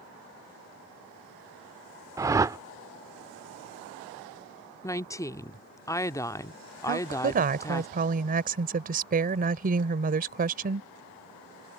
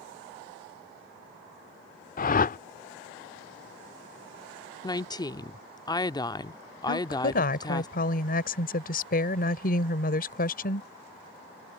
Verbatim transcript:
nineteen. Iodine. How Iodide could I? Cried Polly in accents of despair, not heeding her mother's question.